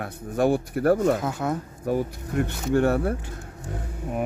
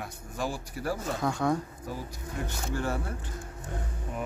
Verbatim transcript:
Zavodnikida bular. Ha ha. Zavodnik pripiska beradi.